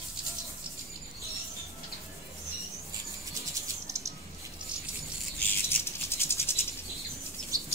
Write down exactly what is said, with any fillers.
(no speech)